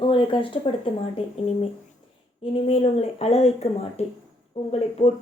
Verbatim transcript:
உங்களை கஷ்டப்படுத்த மாட்டேன். இனிமேல் இனிமேல் உங்களை அழ வைக்க மாட்டேன். உங்களை போட்டு